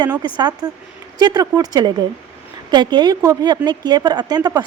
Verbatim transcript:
जनों के साथ चित्रकूट चले गए। कैकेयी को भी अपने किए पर अत्यंत